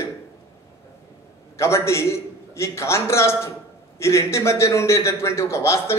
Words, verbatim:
కాబట్టి ఈ కాంట్రాస్ట్ ఈ రెంటి మధ్య ఉండేటటువంటి ఒక వాస్తవిక